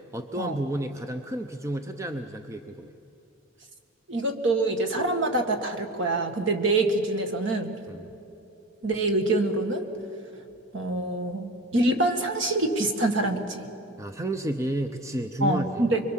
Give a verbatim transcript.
어떠한 부분이 가장 큰 비중을 차지하는지 난 그게 궁금해. 이것도 이제 사람마다 다 다를 거야. 근데 내 기준에서는 음. 내 의견으로는 어, 일반 상식이 비슷한 사람 있지. 아, 상식이 그치 중요하지. 어, 근데